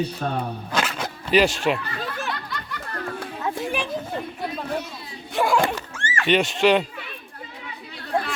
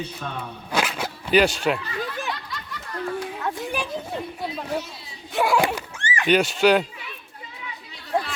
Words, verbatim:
Jeszcze. Jeszcze.